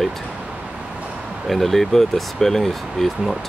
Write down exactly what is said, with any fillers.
and the label, the spelling is, is not